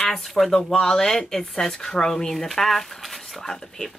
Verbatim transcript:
As for the wallet, it says Kuromi in the back. I still have the paper